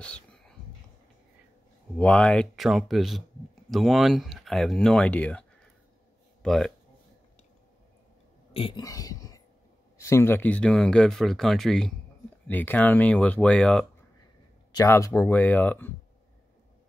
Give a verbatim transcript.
Why Trump is the one, I have no idea. But it seems like he's doing good for the country. The economy was way up. Jobs were way up.